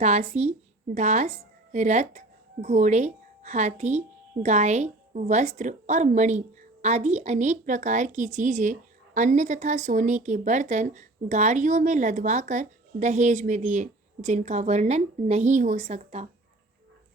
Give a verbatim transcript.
दासी, दास, रथ, घोड़े, हाथी, गाय, वस्त्र और मणि आदि अनेक प्रकार की चीज़ें, अन्न तथा सोने के बर्तन गाड़ियों में लदवा कर दहेज में दिए, जिनका वर्णन नहीं हो सकता।